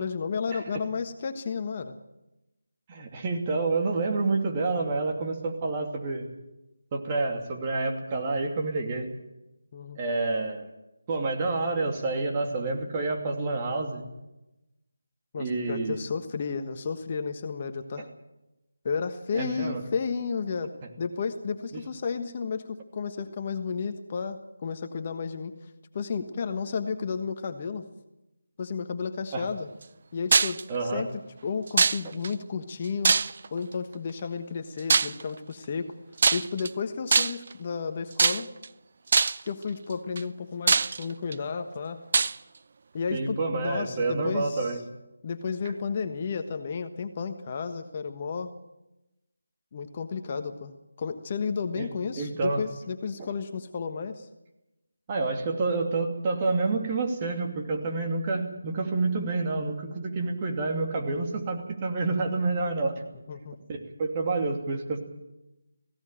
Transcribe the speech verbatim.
De nome, ela era, era mais quietinha, não era? Então, eu não lembro muito dela, mas ela começou a falar sobre, sobre, a, sobre a época lá, aí que eu me liguei. Uhum. É... Pô, mas da hora eu saía, nossa, eu lembro que eu ia pras lan house Nossa, pior que eu e... sofria. Eu sofria no ensino médio, tá? Eu era É feinho, mesmo? feinho, viado. Depois, depois que eu Ixi, saí do ensino médio, que eu comecei a ficar mais bonito, pá, comecei a cuidar mais de mim. Tipo assim, cara, eu não sabia cuidar do meu cabelo. Tipo assim, meu cabelo é cacheado. E aí, tipo, eu Aham. sempre, tipo, ou cortei muito curtinho, ou então, tipo, deixava ele crescer, ele ficava, tipo, seco. E, tipo, depois que eu saí de- da, da escola, que eu fui, tipo, aprender um pouco mais como me cuidar, pá. E aí, Sim, tipo, pô, mas isso nossa, aí é normal também. depois, depois veio pandemia também, um tempão em casa, cara, mó, muito complicado, pô. Como- Você lidou bem com E- isso? Então, Depois, depois da escola a gente não se falou mais? ah, eu acho que eu tô, eu tô, tô, tô mesmo que você, viu? Porque eu também nunca, nunca fui muito bem, não. Nunca consegui me cuidar e meu cabelo, você sabe que também não é do melhor, não. Sempre foi trabalhoso, por isso que eu